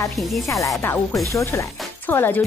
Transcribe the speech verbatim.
他平静下来，把误会说出来，错了就